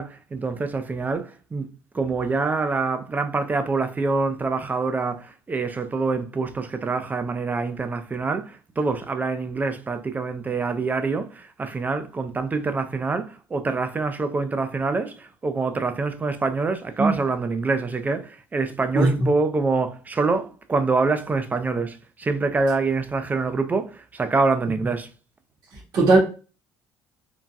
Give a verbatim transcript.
Entonces, al final, como ya la gran parte de la población trabajadora, eh, sobre todo en puestos que trabaja de manera internacional, todos hablan en inglés prácticamente a diario, al final, con tanto internacional, o te relacionas solo con internacionales, o cuando te relacionas con españoles, acabas hablando en inglés. Así que el español es un poco como solo cuando hablas con españoles. Siempre que haya alguien extranjero en el grupo, se acaba hablando en inglés. Total.